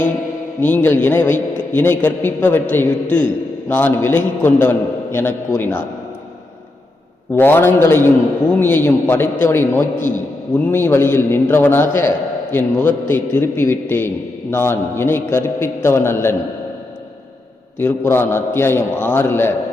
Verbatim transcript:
நீங்கள் இணை வைக்க இணை கற்பிப்பவற்றை விட்டு நான் விலகி கொண்டவன் எனக் கூறினார். வானங்களையும் பூமியையும் படைத்தவனை நோக்கி உண்மை வழியில் நின்றவனாக என் முகத்தை திருப்பிவிட்டேன். நான் இணை கற்பித்தவன் அல்லன். திருக்குரான் அத்தியாயம் ஆறுல